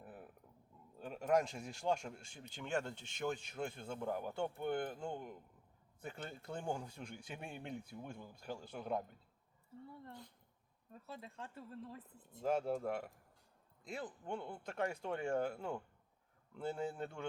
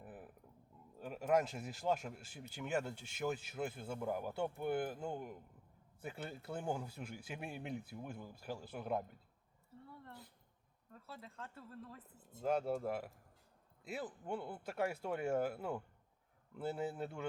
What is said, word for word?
раніше зійшла, щоб чим я щось, щось забрав. А то б, ну, це клеймо на всю життя. Ще міліцію визвали, сказали, що грабить. Ну так. Да. Виходить, хату виносять. Так, так, так. І вон, така історія, ну, не, не, не дуже